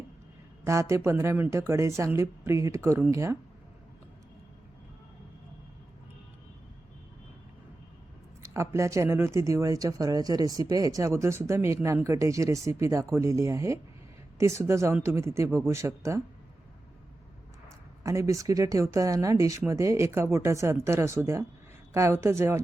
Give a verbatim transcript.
दहा ते पंधरा मिनटं कढई चांगली प्रीहीट करून घ्या. आपल्या चॅनलवरती दिवाळीच्या फराळाच्या रेसिपी आहे. याच्या अगोदरसुद्धा मी एक नानकटाईची रेसिपी दाखवलेली आहे, ती सुद्धा जाऊन तुम्ही तिथे बघू शकता. आणि बिस्किटं ठेवताना डिशमध्ये एका बोटाचं अंतर असू द्या. काय होतं, जेव्हा